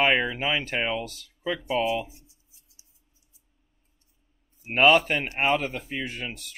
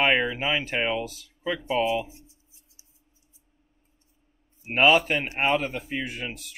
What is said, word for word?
Fire, Ninetales, Quick Ball. Nothing out of the Fusion Strike.